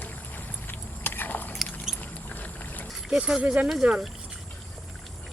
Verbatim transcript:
কেশর ভেজানো জল